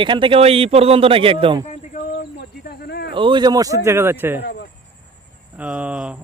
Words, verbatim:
এখান থেকে ওই পর্যন্ত নাকি একদম? ওই যে মসজিদ দেখা যাচ্ছে।